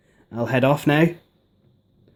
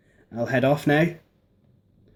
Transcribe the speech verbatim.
I'll head off now.